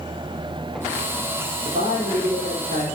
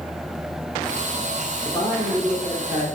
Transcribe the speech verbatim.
Bawang